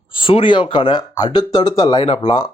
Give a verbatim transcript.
சூர்யாவுக்கான அடுத்தடுத்த லைனப்லாம்